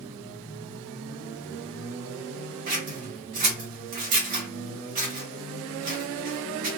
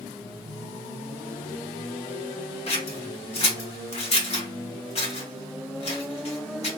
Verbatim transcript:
(no speech)